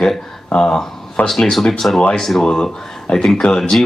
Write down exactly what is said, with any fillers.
firstly Sudeep sir voice ಇರ್ಬೋದು, I think G